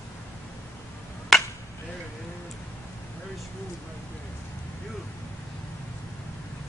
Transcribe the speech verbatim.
Very, very smooth right there. Beautiful.